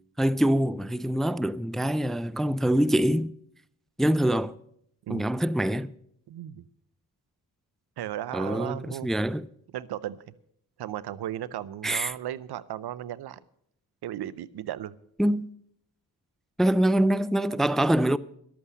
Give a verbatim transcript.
hơi chua, mà khi trong lớp được một cái ờ, có con Thư với chỉ. Nhớ con Thư không? Con nhỏ mà thích mày á. Thì hồi đó Ờ, nó giờ nó nó tỏ tình thiệt. Thằng mà thằng Huy nó cầm nó lấy điện thoại tao, nó nó nhắn lại cái bị bị bị bị nhận luôn. nó nó nó nó, nó tỏ, tỏ tình mày luôn.